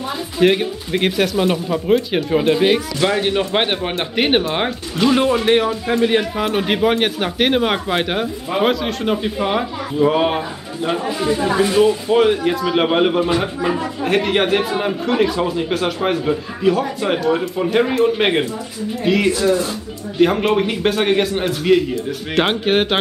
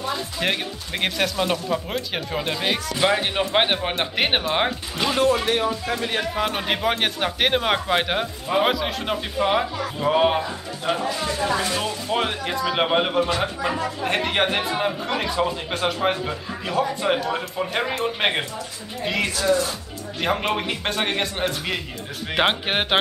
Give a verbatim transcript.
Hier gibt es erstmal noch ein paar Brötchen für unterwegs, weil die noch weiter wollen nach Dänemark. Lulu und Leon, Family and Fun, und die wollen jetzt nach Dänemark weiter. Freust du dich schon auf die Fahrt? Ja, ich bin so voll jetzt mittlerweile, weil man, hat, man hätte ja selbst in einem Königshaus nicht besser speisen können. Die Hochzeit heute von Harry und Meghan, die, äh, die haben, glaube ich, nicht besser gegessen als wir hier. Deswegen, danke, danke.